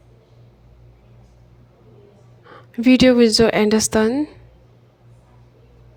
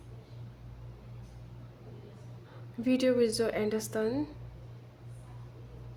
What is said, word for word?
Wie du willst so understand?